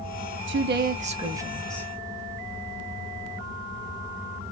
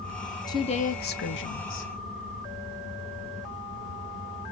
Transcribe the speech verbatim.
Two-day excursions.